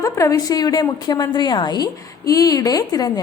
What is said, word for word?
പ്രവിശ്യയുടെ മുഖ്യമന്ത്രിയായി ഈയിടെ തിരഞ്ഞെടുത്തു.